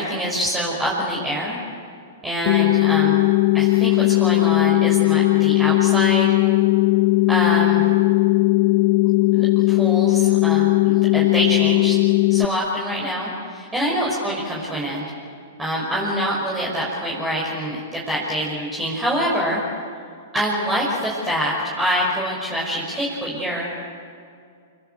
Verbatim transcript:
Everything is just so up in the air. And um, I think what's going on is my, the outside um, pools, um, they change so often right now. And I know it's going to come to an end. Um, I'm not really at that point where I can get that daily routine. However, I like the fact I'm going to actually take what you're